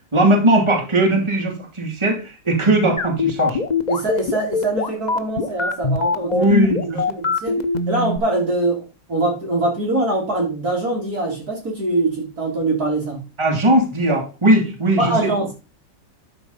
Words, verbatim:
Là, maintenant, on parle que d'intelligence artificielle et que d'apprentissage. Et ça, et, ça, et ça ne fait qu'en commencer, hein, ça va encore oui. Là, on parle de... On va, on va plus loin, là, on parle d'agence d'I A. Je ne sais pas ce que tu, tu as entendu parler ça. Agence d'I A, oui, oui. Pas je agence. sais.